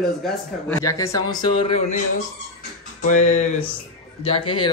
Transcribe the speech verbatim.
Los Gasca, güey. Ya que estamos todos reunidos, pues ya que